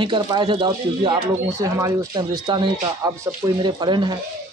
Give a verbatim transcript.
नहीं कर पाए थे दाऊद, क्योंकि आप लोगों से हमारी उस टाइम रिश्ता नहीं था। अब सब कोई मेरे फ्रेंड हैं,